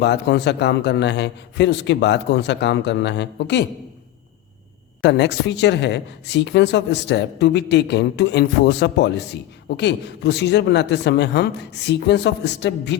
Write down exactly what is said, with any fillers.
बाद कौन सा काम करना है, फिर उसके बाद कौन सा काम करना है। ओके, का नेक्स्ट फीचर है sequence of step to be taken to enforce a policy. Okay, procedure बनाते समय हम सीक्वेंस ऑफ स्टेप भी